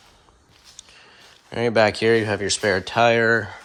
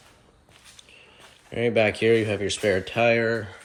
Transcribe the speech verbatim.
Right back here, you have your spare tire.